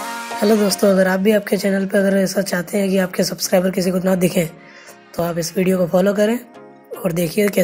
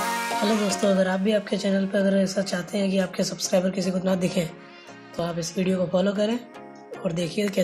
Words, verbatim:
hello दोस्तों, अगर आप भी आपके चैनल पर अगर ऐसा चाहते हैं कि आपके सब्सक्राइबर किसी को ना दिखें तो आप इस वीडियो को फॉलो करें और देखिए